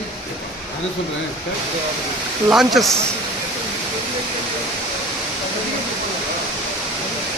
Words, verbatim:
launches.